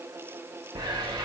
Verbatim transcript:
(no speech)